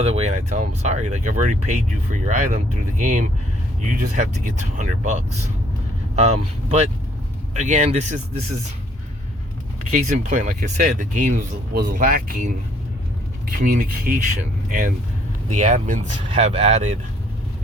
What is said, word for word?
other way, and I tell them, sorry, like I've already paid you for your item through the game. You just have to get to one hundred bucks. Um, but again, this is this is case in point. Like I said, the game was, was lacking communication, and the admins have added